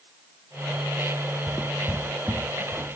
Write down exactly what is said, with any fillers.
(no speech)